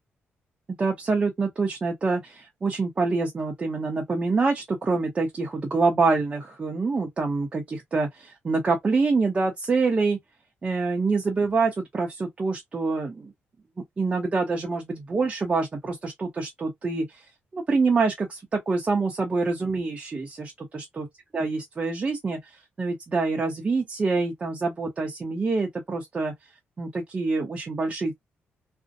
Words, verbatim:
Это абсолютно точно. Это очень полезно вот именно напоминать, что кроме таких вот глобальных, э, ну, там каких-то накоплений, да, целей, э, не забывать вот про все то, что м, иногда даже, может быть, больше важно, просто что-то, что ты, ну, принимаешь как с такое само собой разумеющееся, что-то, что всегда есть в твоей жизни. Но ведь, да, и развитие, и там забота о семье — это просто, ну, такие очень большие